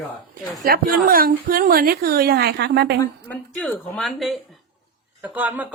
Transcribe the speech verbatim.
แล้วพื้นเมืองพื้นเมืองนี่คือยังไงคะมันเป็นมันจืดของมันนี่แต่ก่อนเมื่อ